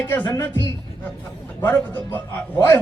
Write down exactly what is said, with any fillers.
કે નથી બરોબર હોય